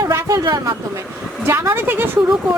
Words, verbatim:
Rafael ড্রয়ের মাধ্যমে। জানুয়ারি থেকে শুরু করে